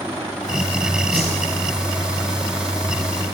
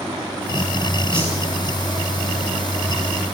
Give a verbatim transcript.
(no speech)